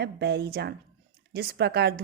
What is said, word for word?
बैरी जान। जिस प्रकार